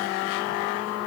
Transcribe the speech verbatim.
(no speech)